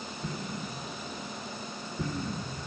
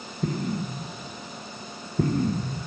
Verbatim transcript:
(no speech)